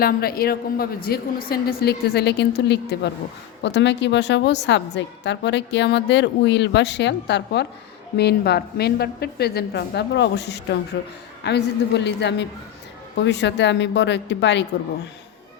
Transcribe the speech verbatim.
আমরা এরকমভাবে যে কোনো সেন্টেন্স লিখতে চাইলে কিন্তু লিখতে পারবো। প্রথমে কি বসাবো? সাবজেক্ট, তারপরে কি আমাদের উইল বা শ্যাল, তারপর মেন ভার্ব, মেন ভার্বের প্রেজেন্ট ফর্ম, তারপর অবশিষ্ট অংশ। আমি যদি বলি যে আমি ভবিষ্যতে আমি বড় একটি বাড়ি করব,